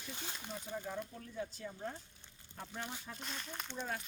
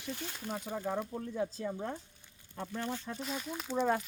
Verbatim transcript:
এসেছি সোনাছড়া গারোপল্লী যাচ্ছি আমরা। আপনি আমার সাথে থাকুন পুরো রাস্তা।